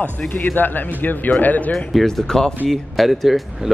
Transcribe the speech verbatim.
So you can eat that. Let me give your editor. Here's the coffee editor. Hello.